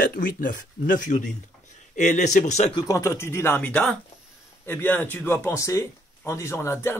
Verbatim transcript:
sept, huit, neuf. neuf Yudin. Et c'est pour ça que quand tu dis l'Amida, eh bien, tu dois penser en disant la dernière